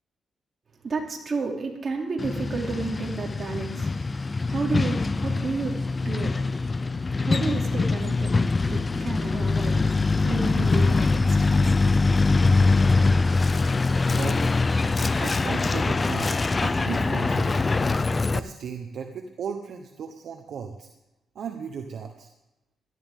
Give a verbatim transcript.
That's true. It can be difficult to maintain that balance. How do you how do you do it? How do you stay connected with family while feeling relieved and stressed? I stay in touch with old friends through phone calls and video chats.